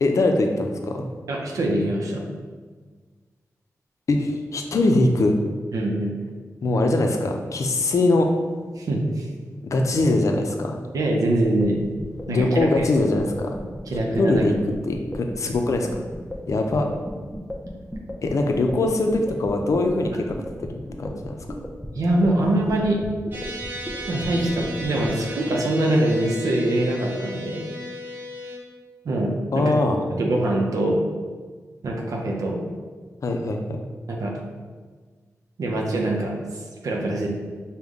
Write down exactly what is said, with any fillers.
え、誰と行ったんですか？え、一人で行く？もうあれじゃないですか。生粋のガチ勢じゃないですか。旅行ガチ勢じゃないですか。一人で行くって行く、すごくないですか？やば。え、なんか旅行するときとかはどういうふうに計画立てるって感じなんですか？ああ、はいはいはい。